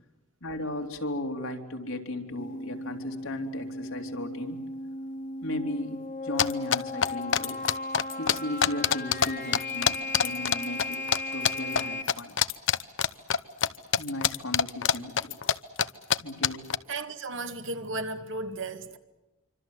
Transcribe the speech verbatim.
I'd also like to get into a consistent exercise routine. Maybe join a cycling group. It's easier to stay healthy when you make it social and fun. Nice conversation with you. Thank you. Thank you so much. We can go and upload this.